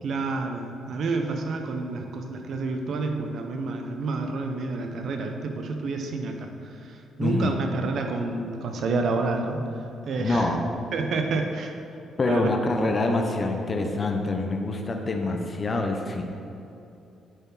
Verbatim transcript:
Claro, a mí me pasaba con las, cos- las clases virtuales por la misma, el mismo error en medio de la carrera, ¿viste? Porque yo estudié cine acá. Nunca una Mm, carrera con, con salida laboral, ¿no? Eh, no, pero una carrera demasiado interesante. A mí me gusta demasiado el cine.